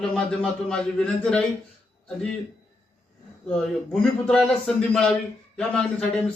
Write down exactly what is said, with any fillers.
माध्यमातून माझी विनंती राहील आणि भूमिपुत्राला संधी मिळावी या मागणीसाठी आम्ही